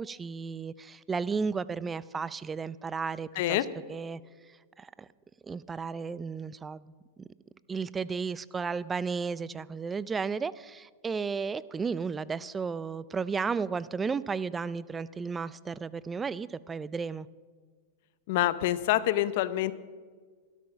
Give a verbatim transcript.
Ci la lingua per me è facile da imparare piuttosto Sì. che, ehm, imparare, non so, mhmm, il tedesco, l'albanese, cioè cose del genere. Ehm, e quindi nulla, adesso proviamo quantomeno un paio d'anni durante il master per mio marito e poi vedremo. Ma pensate eventualmen